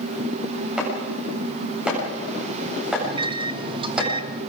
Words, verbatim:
(no speech)